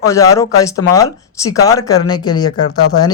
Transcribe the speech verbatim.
औजारों का इस्तेमाल शिकार करने के लिए करता था। यानी